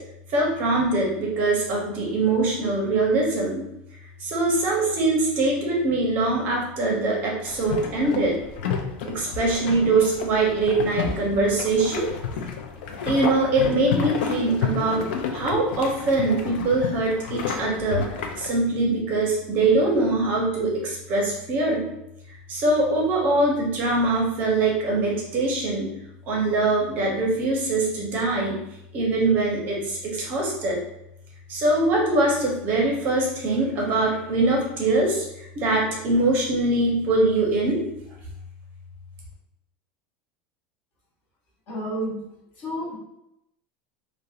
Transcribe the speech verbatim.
felt grounded because of the emotional realism. So some scenes stayed with me long after the episode ended, especially those quiet late night conversations. You know, it made me think about how often people hurt each other simply because they don't know how to express fear. So, overall, the drama felt like a meditation on love that refuses to die even when it's exhausted. So, what was the very first thing about Queen of Tears that emotionally pulled you in? Uh, so